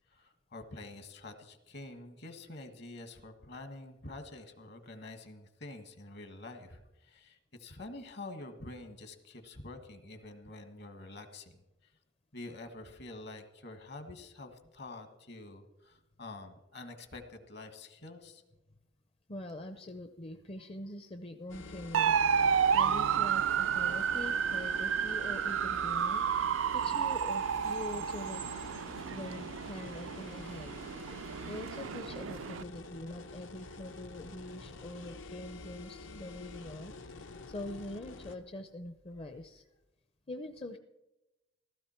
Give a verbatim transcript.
Or playing a strategy game gives me ideas for planning projects or organizing things in real life. It's funny how your brain just keeps working even when you're relaxing. Do you ever feel like your hobbies have taught you um, unexpected life skills? Well, absolutely. Patience is the big one for me. Hobbies like photography, calligraphy, or even gaming teach you of you to let them plan until ahead. They also teach adaptability. Not every photo, dish, or game goes the way we want, so you learn to adjust and improvise. Even social